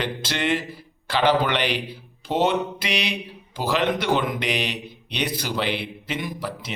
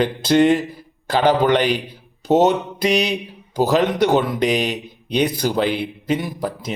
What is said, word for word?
பெற்று கடவுளை போற்றி புகழ்ந்து கொண்டே இயேசுவை பின்பற்றினார்.